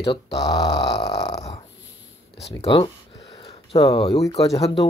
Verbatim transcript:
졌다. 됐습니까? 자, 여기까지 한동안